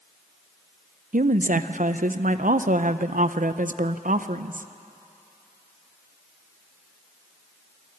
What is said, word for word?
Human sacrifices might also have been offered up as burnt offerings.